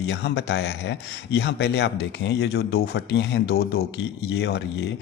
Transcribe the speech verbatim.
यहाँ बताया है। यहाँ पहले आप देखें, ये जो दो फट्टियाँ हैं दो दो की, ये और ये,